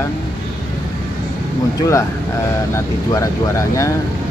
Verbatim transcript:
muncullah uh, nanti juara-juaranya